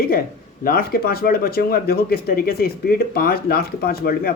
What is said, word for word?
ठीक है। लास्ट के पांच वर्ड बचे हुए, अब देखो किस तरीके से स्पीड पांच लास्ट के पांच वर्ड में